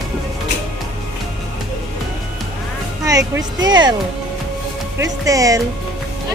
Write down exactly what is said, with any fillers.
Hi, Crystal. Crystal.